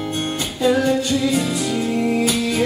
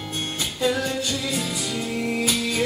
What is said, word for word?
electricity.